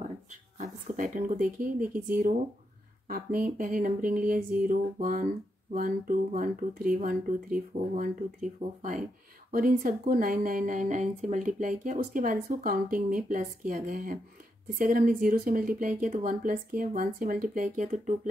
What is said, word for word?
पाँच। आप इसको पैटर्न को देखिए, देखिए ज़ीरो आपने पहले नंबरिंग लिया, zero one one two one two three one two three four one two three four five, और इन सबको नाइन नाइन नाइन नाइन से मल्टीप्लाई किया। उसके बाद इसको काउंटिंग में प्लस किया गया है। जैसे अगर हमने जीरो से मल्टीप्लाई किया तो वन प्लस किया, वन से मल्टीप्लाई किया तो टू प्लस